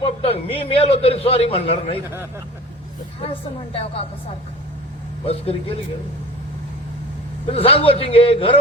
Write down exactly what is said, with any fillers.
मी मेलो तरी सॉरी म्हणणार नाही असं म्हणताय काका सारखं मस्करी केली का सांगू चिंगे घर